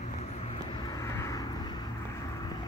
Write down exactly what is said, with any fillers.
(no speech)